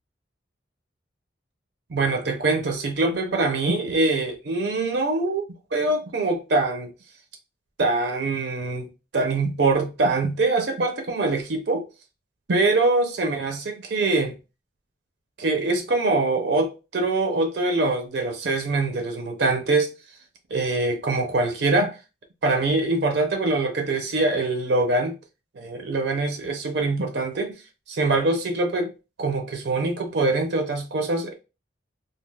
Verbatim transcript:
Bueno, te cuento, Cíclope para mí eh, no veo como tan, tan, tan importante, hace parte como del equipo, pero se me hace que, que es como otro, otro de los, de los X-Men, de los mutantes, eh, como cualquiera. Para mí, importante, bueno, lo que te decía, el Logan. eh, Logan es es súper importante. Sin embargo, Cíclope, como que su único poder, entre otras cosas,